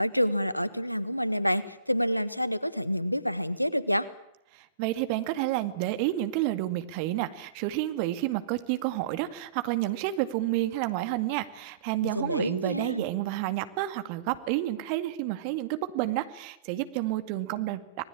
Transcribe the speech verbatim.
Ở trường hoặc là ở chỗ làm của mình này bạn, thì mình làm sao để có thể nhận biết và hạn chế được vậy? Vậy thì bạn có thể là để ý những cái lời đùa miệt thị nè, sự thiên vị khi mà có chia cơ hội đó, hoặc là nhận xét về vùng miền hay là ngoại hình nha. Tham gia huấn luyện về đa dạng và hòa nhập á, hoặc là góp ý những cái khi mà thấy những cái bất bình đó sẽ giúp cho môi trường công đồng